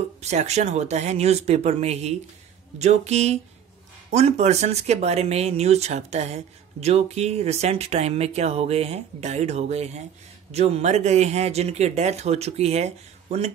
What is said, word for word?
section होता है newspaper में ही, जो कि उन पर्सन्स के बारे में न्यूज़ छापता है जो कि रिसेंट टाइम में क्या हो गए हैं, डाइड हो गए हैं, जो मर गए हैं, जिनकी डेथ हो चुकी है, उन